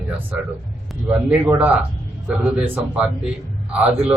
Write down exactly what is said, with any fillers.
చేస్తాడు. ఇవన్నీ కూడా తెలుగుదేశం పార్టీ ఆదిలో